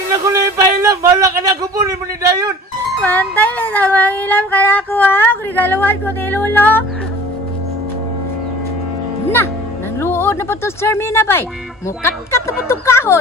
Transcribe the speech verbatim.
Naku na ipailam, bala ka na kupunin mo ni Dayon. Mantay na nang ilam ka na ako ha, krigaluhan ko kay Lolo. Na, nangluod na pa to si Charmina bay. Mukat-kat na pa itong kahoy.